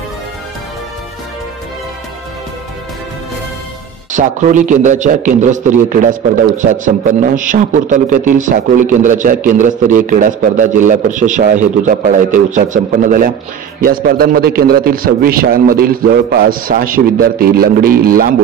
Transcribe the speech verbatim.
साखरोली केंद्राच्या केंद्रस्तरीय क्रीडा स्पर्धा उत्साहात संपन्न। शहापूर तालुक्यातील साखरोली केंद्राच्या केंद्रस्तरीय क्रीडा स्पर्धा जिल्हा परिषद शाळा हेतूचा पाडा येथे उत्साहात संपन्न झाल्या। या स्पर्धांमध्ये केंद्रातील सव्वीस शाळांमधील जवळपास सहाशे विद्यार्थी लंगडी, लांब